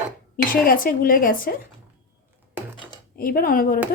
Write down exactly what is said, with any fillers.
মিশে গেছে, গুলে গেছে। এইবার অনবরত